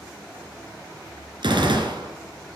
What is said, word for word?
(no speech)